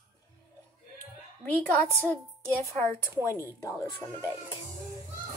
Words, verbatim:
We got to give her twenty dollars from the bank.